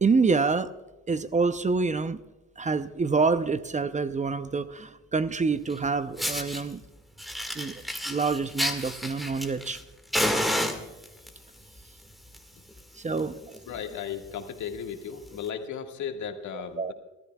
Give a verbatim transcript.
India is also, you know, has evolved itself as one of the country to have, uh, you know, largest amount of, you know, non-veg. So Right, I completely agree with you. But like you have said that um,